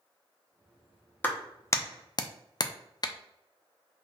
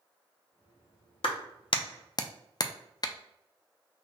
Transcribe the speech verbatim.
(no speech)